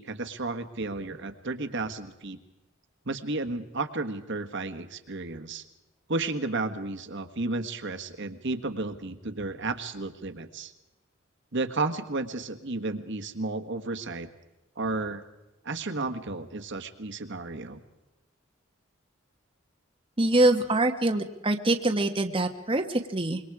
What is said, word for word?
catastrophic failure at thirty thousand feet must be an utterly terrifying experience, pushing the boundaries of human stress and capability to their absolute limits. The consequences of even a small oversight are astronomical in such a scenario. You've articul- articulated that perfectly.